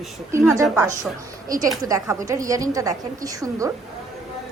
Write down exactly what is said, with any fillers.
তিন হাজার পাঁচশো। এইটা একটু দেখাবো, এটা ইয়ারিংটা দেখেন কি সুন্দর,